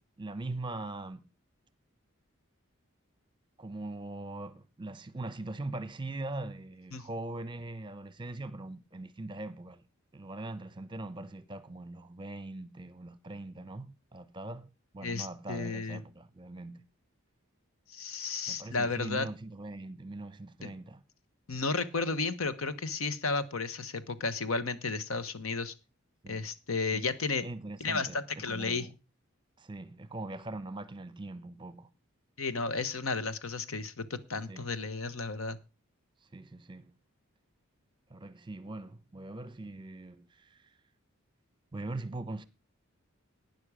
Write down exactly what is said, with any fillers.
la misma, como la si- una situación parecida de jóvenes, adolescencia, pero en distintas épocas. El Guardián entre Centeno me parece que está como en los veinte o los treinta, ¿no? Adaptada. Bueno, no adaptada, era esa Este, época, realmente. Me parece la que sí, mil verdad, novecientos veinte, mil novecientos eh, treinta. no recuerdo bien, pero creo que sí estaba por esas épocas, igualmente de Estados Unidos. Sí, Este, sí, ya es tiene, tiene interesante. bastante Es que lo leí. como, sí, es como viajar a una máquina del tiempo un poco. Sí, no, es una de las cosas que disfruto tanto Sí, de leer, la verdad. sí, sí, sí. La verdad que sí. Bueno, voy a ver si, voy a ver si puedo conseguir